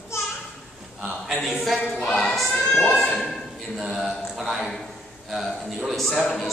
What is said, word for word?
Uh, and the effect was that often, in the, when I, uh, in the early seventies,